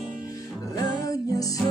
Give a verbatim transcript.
Lag niya sa